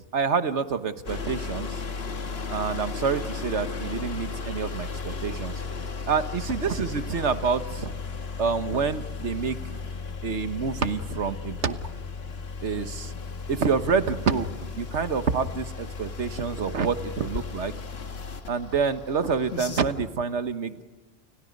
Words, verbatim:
I had a lot of expectations, and I'm sorry to say that it didn't meet any of my expectations. And you see, this is the thing about um, when they make a movie from a book, is if you have read the book, you kind of have these expectations of what it will look like, and then a lot of the times when they finally make